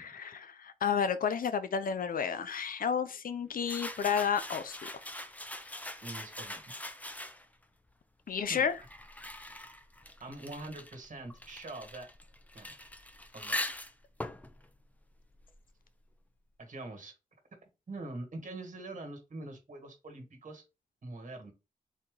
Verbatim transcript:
A ver, ¿cuál es la capital de Noruega? Helsinki, Praga, Oslo. You sure? I'm one hundred percent sure that... No. Okay. Aquí vamos. ¿En qué año se celebran los primeros Juegos Olímpicos modernos?